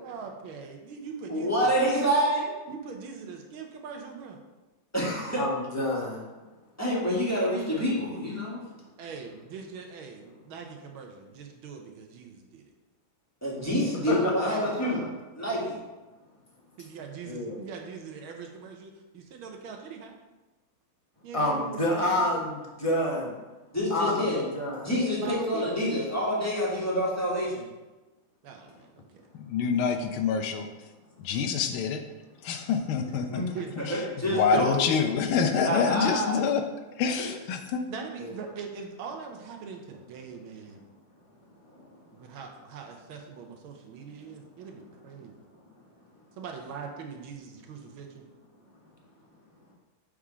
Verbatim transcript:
Okay. You put Jesus what did he say? You put Jesus in a skip commercial, bro. I'm done. Hey, bro, you gotta reach the people, you know? Hey, this just, hey, Nike commercial. Just do it because Jesus did it. Uh, Jesus did it. What happened to you? Nike. You got Jesus. Yeah. You got Jesus in the Everest commercial. You sitting on the couch anyhow. Yeah. I'm done. I'm done. This is just it. Jesus picked on Adidas all day after you lost salvation. Oh, okay. New Nike commercial. Jesus did it. Why don't you? Just uh... that means if all that was happening today, man, with how, how accessible social media is, it'd be crazy. Somebody live streaming Jesus' crucifixion.